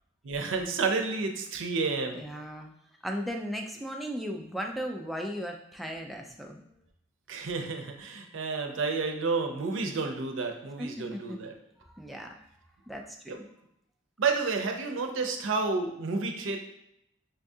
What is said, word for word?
Yeah, and suddenly it's three a m. Yeah. And then next morning you wonder why you are tired as well. Uh, I, I know movies don't do that. Movies don't do that. Yeah, that's true. Yep. By the way, have you noticed how movie trip?